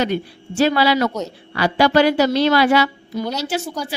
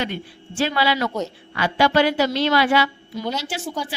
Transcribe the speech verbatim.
जे मला नकोय. आतापर्यंत मी माझ्या मुलांच्या सुखाचा